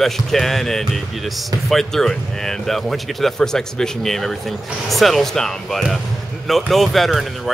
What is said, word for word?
best you can, and you, you just you fight through it. And uh, once you get to that first exhibition game, everything settles down. But uh, no, no veteran in the right